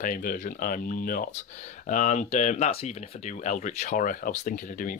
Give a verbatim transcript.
paying version, I'm not. And um, that's even if I do Eldritch Horror. I was thinking of doing